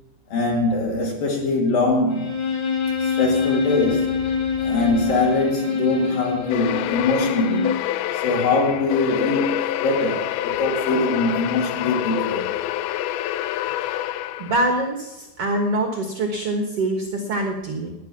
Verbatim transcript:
and uh, especially long, stressful days, and salads don't harm you emotionally. So, how do you eat better without feeling emotionally betrayed? Balance and not restriction saves the sanity.